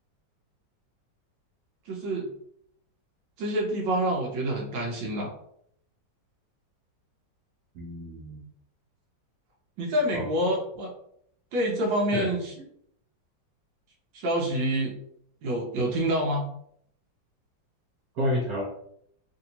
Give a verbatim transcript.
就是这些地方让我觉得很担心啦。嗯，你在美国，呃，对这方面消息有有听到吗？关于台